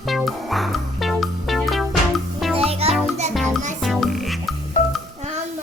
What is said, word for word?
내가 혼자 다 마시고.